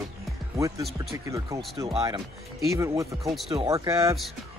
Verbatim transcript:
with this particular Cold Steel item. Even with the Cold Steel Archives,